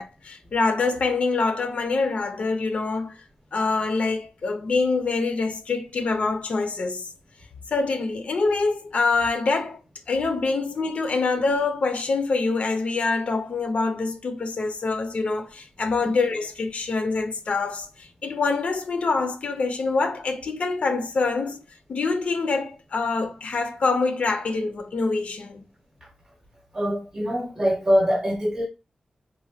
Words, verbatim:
rather spending lot of money, or rather, you know, uh, like uh, being very restrictive about choices. Certainly. Anyways, uh, that you know brings me to another question for you, as we are talking about these two processors, you know, about their restrictions and stuffs. It wonders me to ask you a question: what ethical concerns do you think that uh, have come with rapid inno- innovation? Uh, you know, like uh, the ethical